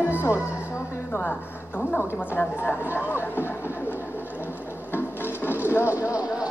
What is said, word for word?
受賞というのはどんなお気持ちなんですか？